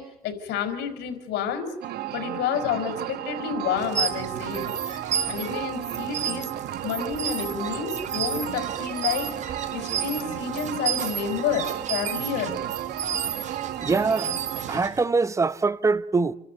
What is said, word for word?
like family trip once, but it was unexpectedly warm, as I said. And even in cities, morning and evenings don't feel like distinct seasons. I remember earlier. Yeah, autumn is affected too.